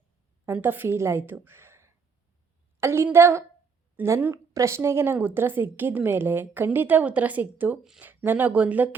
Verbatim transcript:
ಅಂತ ಫೀಲ್ ಆಯಿತು. ಅಲ್ಲಿಂದ ನನ್ನ ಪ್ರಶ್ನೆಗೆ ನಂಗೆ ಉತ್ತರ ಸಿಕ್ಕಿದ ಮೇಲೆ ಖಂಡಿತ ಉತ್ತರ ಸಿಕ್ತು. ನನ್ನ ಗೊಂದಲಕ್ಕೆ